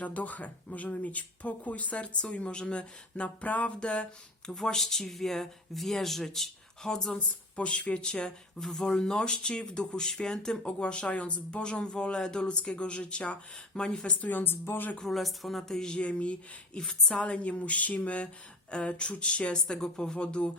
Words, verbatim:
radochę, możemy mieć pokój w sercu i możemy naprawdę właściwie wierzyć, chodząc po świecie w wolności, w Duchu Świętym, ogłaszając Bożą wolę do ludzkiego życia, manifestując Boże Królestwo na tej ziemi i wcale nie musimy e, czuć się z tego powodu